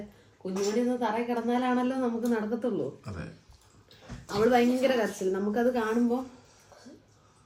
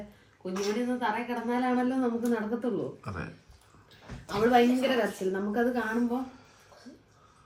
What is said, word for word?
കുഞ്ഞുമണി ഒന്ന് തറയിൽ കിടന്നാലാണല്ലോ നമുക്ക് നടക്കത്തുള്ളൂ. അവൾ ഭയങ്കര കരച്ചിൽ, നമുക്കത് കാണുമ്പോൾ